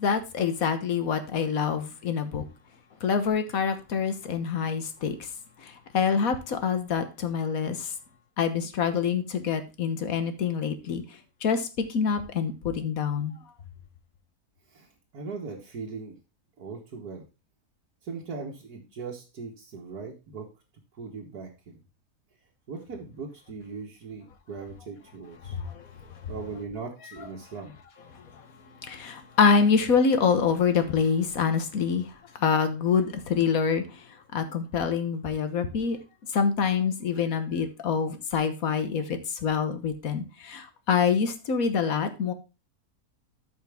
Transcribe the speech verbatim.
That's exactly what I love in a book. Clever characters and high stakes. I'll have to add that to my list. I've been struggling to get into anything lately, just picking up and putting down. I know that feeling all too well. Sometimes it just takes the right book to pull you back in. What kind of books do you usually gravitate towards? Or when you're not in a slump? I'm usually all over the place, honestly. A good thriller, a compelling biography, sometimes even a bit of sci fi if it's well written. I used to read a lot more